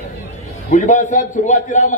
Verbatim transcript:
भुजबळ साहेब सुरुवातीला